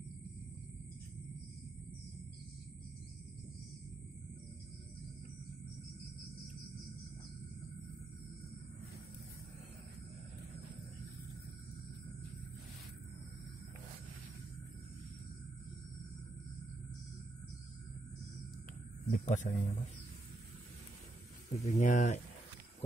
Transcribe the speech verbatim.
Dipas aja bos. Tentunya